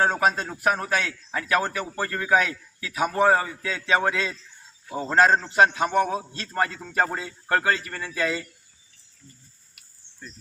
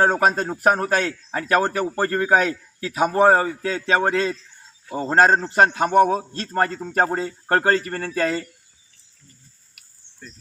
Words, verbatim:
लोकांचं नुकसान होत आहे आणि त्यावर त्या उपजीविका आहे ती थांबवा, ते त्यावर हे होणारं नुकसान थांबवावं हीच माझी तुमच्यापुढे कळकळीची विनंती आहे.